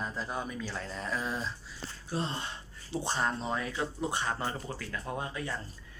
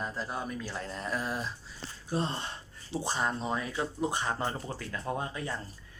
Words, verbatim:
แต่ก็ไม่มีอะไรนะเออก็ลูกค้าน้อยก็ลูกค้าน้อยก็ปกตินะเพราะว่าก็ยัง